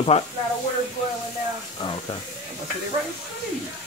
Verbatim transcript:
Pot? Not a word boiling now. Oh, okay. I'm gonna sit it right in front of you.